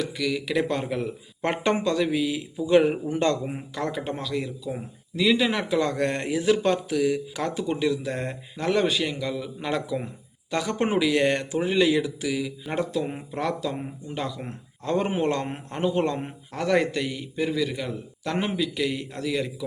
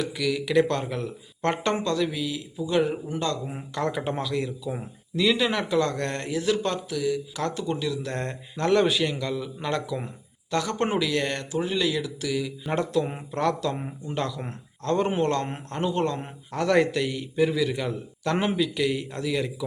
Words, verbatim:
கிடைப்பார்கள். பட்டம், பதவி, புகழ் உண்டாகும் காலகட்டமாக இருக்கும். நீண்ட நாட்களாக எதிர்பார்த்து காத்து கொண்டிருந்த நல்ல விஷயங்கள் நடக்கும். தகப்பனுடைய தொழிலை எடுத்து நடத்தும் பிராப்தம் உண்டாகும். அவர் மூலம் அனுகூலம், ஆதாயத்தை பெறுவீர்கள். தன்னம்பிக்கை அதிகரிக்கும்.